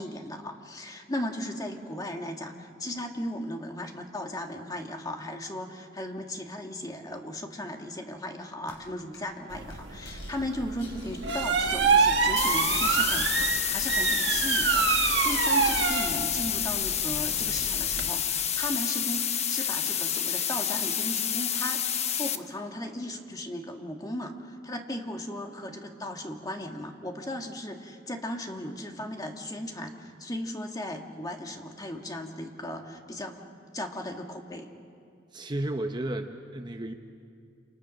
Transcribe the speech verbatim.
一点的啊。那么就是在于国外人来讲，其实他对于我们的文化，什么道家文化也好，还是说还有什么其他的一些呃我说不上来的一些文化也好啊，什么儒家文化也好，他们就是说你对道这种就是哲学的一定是很还是很很痴迷的。所以当这个电影进入到那个这个市场的时候，他们是跟是把这个所谓的道家的一个艺术，因为他卧虎藏龙，他的艺术就是那个武功嘛，他的背后说和这个道是有关联的嘛。我不知道是不是在当时有这方面的宣传，所以说在国外的时候，他有这样子的一个比较较高的一个口碑。其实我觉得呃那个